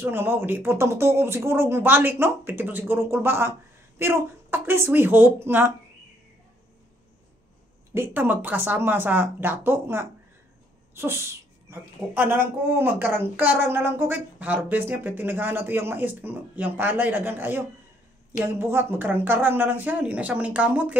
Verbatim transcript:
So nga mo, di po tamutuob siguro mabalik, no? Piti po siguro kulbaa. Pero at least we hope nga di ta magpakasama sa dato nga. Sus, magkuan na lang ko, magkarang-karang na lang ko kay harvest niya, piti naghahanap to yung mais, yung palay, dagan kayo. Yang buhat, magkarang-karang na lang siya, di na siya maning kamot.